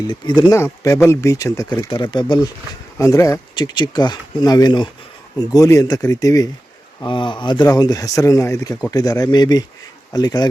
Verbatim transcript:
ಇಲ್ಲಿ ಇದನ್ನು pebble beach ಅಂತ ಕರೀತಾರೆ. ಪೆಬಲ್ ಅಂದರೆ ಚಿಕ್ಕ ಚಿಕ್ಕ ನಾವೇನು ಗೋಲಿ ಅಂತ ಕರಿತೀವಿ, ಅದರ ಒಂದು ಹೆಸರನ್ನು ಇದಕ್ಕೆ ಕೊಟ್ಟಿದ್ದಾರೆ. ಮೇ ಬಿ ಅಲ್ಲಿ ಕೆಳಗೆ